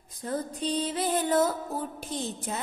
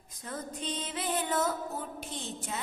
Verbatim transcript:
સૌથી વહેલો ઉઠી જાય